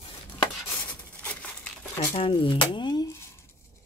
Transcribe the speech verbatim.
가상이에